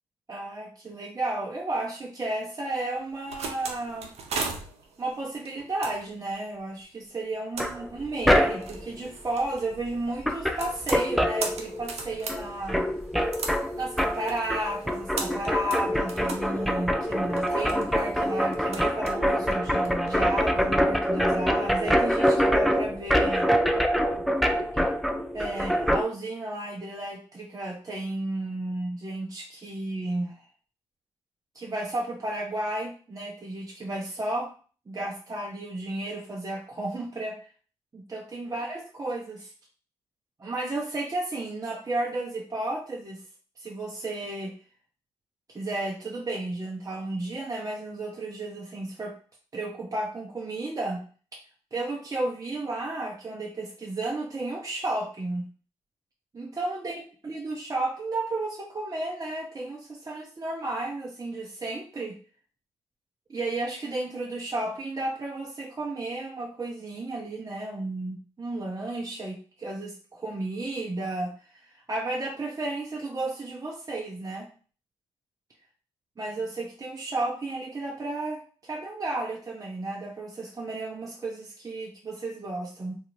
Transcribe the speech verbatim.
Ah, que legal. Eu acho que essa é uma uma possibilidade, né, eu acho que seria um um meio, porque de Foz eu vejo muitos passeios, né, eu fui passeio na nas cataratas, nas cataratas, que tem um parque lá que é bem famoso de de água, no Porto das Arras, aí tem gente que vai pra ver eh, a usina lá hidrelétrica, tem gente que que vai só para o Paraguai, né, tem gente que vai só gastar ali o dinheiro, fazer a compra, então tem várias coisas. Mas eu sei que, assim, na pior das hipóteses, se você quiser, tudo bem, jantar um dia, né, mas nos outros dias, assim, se for preocupar com comida, pelo que eu vi lá, que eu andei pesquisando, tem um shopping. Então, dentro ali do shopping dá pra você comer, né? Tem uns restaurantes normais, assim, de sempre. E aí acho que dentro do shopping dá pra você comer uma coisinha ali, né? Um, um lanche, aí, que às vezes comida. Aí vai dar preferência do gosto de vocês, né? Mas eu sei que tem um shopping ali que dá pra. Que abre um galho também, né? Dá pra vocês comerem algumas coisas que, que vocês gostam.